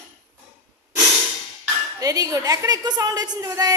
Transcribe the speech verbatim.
Very good. ఎక్కడ ఎక్కువ sound వచ్చింది ఉదయ్?